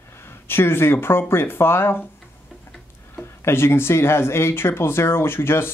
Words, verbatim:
Choose the appropriate file. As you can see, it has A zero zero zero, which we just